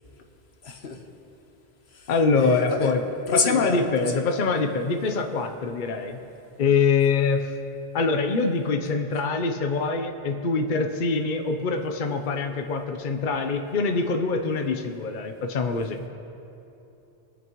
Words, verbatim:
Allora, Vabbè, poi passiamo alla difesa, passiamo alla difesa, difesa quattro direi. E... Allora, io dico i centrali se vuoi e tu i terzini, oppure possiamo fare anche quattro centrali. Io ne dico due, tu ne dici due, dai, facciamo così.